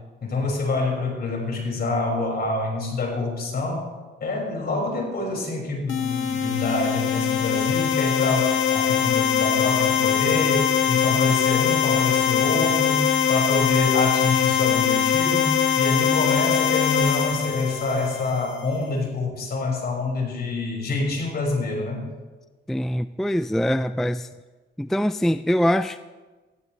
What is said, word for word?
Então você vai, olhar, por exemplo, pesquisar o ao início da corrupção, é logo depois assim que de- da independência do Brasil, que entra a questão da, da troca de poder, de favorecer um, favorecer outro, para poder atingir seu objetivo. E ali começa, querendo ou não, essa, essa essa onda de corrupção, essa onda de jeitinho brasileiro, né? Sim, pois é, rapaz. Então, assim, eu acho.